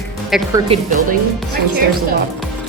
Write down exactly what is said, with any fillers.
a crooked building since there's a lot.